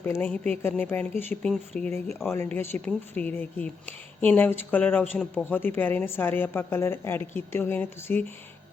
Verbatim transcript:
ਪਹਿਲਾਂ ਹੀ ਪੇ ਕਰਨੇ ਪੈਣਗੇ। ਸ਼ਿਪਿੰਗ ਫ੍ਰੀ ਰਹੇਗੀ, ਆਲ ਇੰਡੀਆ ਸ਼ਿਪਿੰਗ ਫ੍ਰੀ ਰਹੇਗੀ। ਇਹਨਾਂ ਵਿੱਚ ਕਲਰ ਆਪਸ਼ਨ ਬਹੁਤ ਹੀ ਪਿਆਰੇ ਨੇ, ਸਾਰੇ ਆਪਾਂ ਕਲਰ ਐਡ ਕੀਤੇ ਹੋਏ ਨੇ। ਤੁਸੀਂ